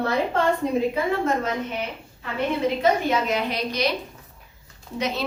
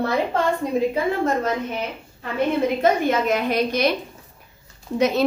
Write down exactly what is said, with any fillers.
हमारे पास numerical number one है। हमें न्यूमेरिकल दिया गया है कि द